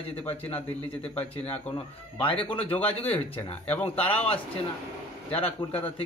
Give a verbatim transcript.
যেতে পারছি না, দিল্লি যেতে পারছি না, কোনো বাইরে কোনো যোগাযোগই হচ্ছে না এবং তারাও আসছে না যারা কলকাতা থেকে